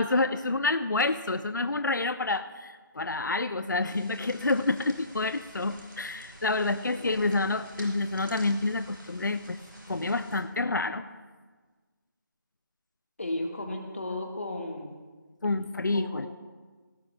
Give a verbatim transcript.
Eso, eso es un almuerzo, eso no es un relleno para, para algo, o sea, siento que eso es un almuerzo. La verdad es que sí, el venezolano, el venezolano también tiene esa costumbre, pues come bastante raro. Ellos comen todo con... Con frijol.